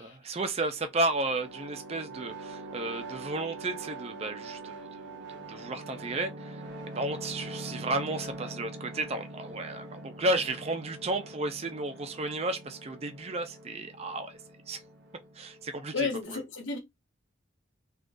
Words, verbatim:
soit ça ça part, heu, d'une espèce de, heu, de volonté, tu sais, de, bah, juste de de de de vouloir t'intégrer et par contre si tu si vraiment ça passe de l'autre côté, tu es en mode: «Ah ouais d'accord». Donc là, je vais prendre du temps pour essayer de me reconstruire une image parce qu'au début là, c'était ah ouais, c'est c'est compliqué Oui, quoi pour le c'était coup. c'était